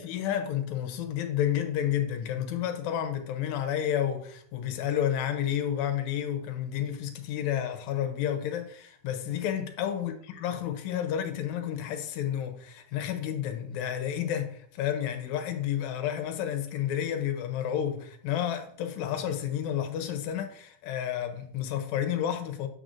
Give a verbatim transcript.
فيها كنت مبسوط جدًا، جدًا، جدًا، كانوا طول الوقت طبعًا بيطمنوا عليَّ و وبيسألوا أنا عامل إيه وباعمل إيه، وكانوا مدينّي فلوس كتيرة أتحرّك بيها وكده، بس دي كانت أول مرّة أخرج فيها لدرجة إن أنا كنت حاسس إنه إن أنا خايف جدًا، ده ده إيه ده؟ فاهم؟ يعني الواحد بيبقى رايح مثلًا إسكندرية بيبقى مرعوب، إنما طفل عشر سنين والّا حداشر سنة آآ مسفّرينه لوحده ف